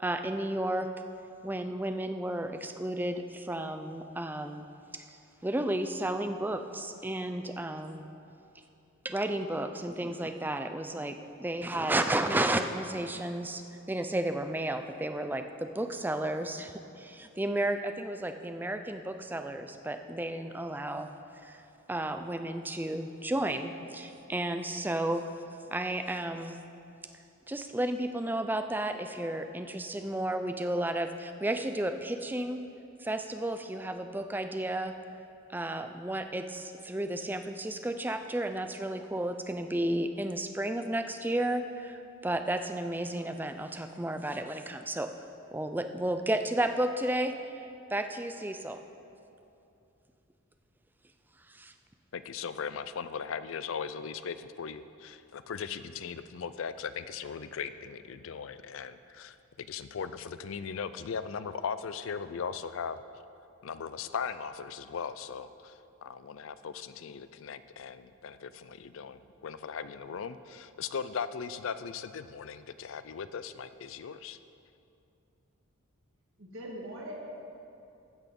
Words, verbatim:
uh, in New York when women were excluded from um, literally selling books and um, writing books and things like that. It was like they had organizations, they didn't say they were male, but they were like the booksellers, the Ameri- I think it was like the American booksellers, but they didn't allow uh, women to join. And so I am just letting people know about that if you're interested more. We do a lot of, we actually do a pitching festival if you have a book idea. Uh, one, it's through the San Francisco chapter, and that's really cool. It's going to be in the spring of next year, but that's an amazing event. I'll talk more about it when it comes. So we'll, let, we'll get to that book today. Back to you, Cecil. Thank you so very much. Wonderful to have you here as always, Elise. Grateful for you. And I appreciate you continue to promote that because I think it's a really great thing that you're doing. And I think it's important for the community to know because we have a number of authors here, but we also have a number of aspiring authors as well. So I uh, want to have folks continue to connect and benefit from what you're doing. Wonderful to have you in the room. Let's go to Doctor Lisa. Doctor Lisa, good morning. Good to have you with us. Mike is yours. Good morning.